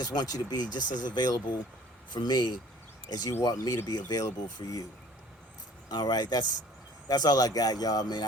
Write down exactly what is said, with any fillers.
just want you to be just as available for me as you want me to be available for you. All right, that's that's all I got, y'all, man.